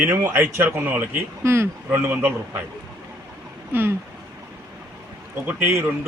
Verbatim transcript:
Minimum ఐదు చీర కొన్న వాళ్ళకి రెండు వందల రూపాయలు. ఒకటి రెండు